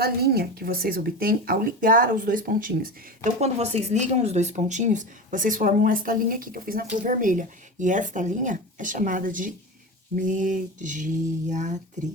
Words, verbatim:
a linha que vocês obtêm ao ligar os dois pontinhos. Então, quando vocês ligam os dois pontinhos, vocês formam esta linha aqui que eu fiz na cor vermelha. E esta linha é chamada de mediatriz.